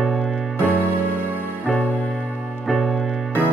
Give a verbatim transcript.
(no speech)